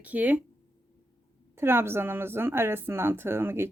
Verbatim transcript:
iki trabzanımızın arasından tığımı geçiriyorum.